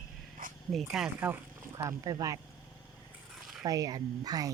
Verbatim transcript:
นี่ทางเข้าความไปวัดไปอันไห้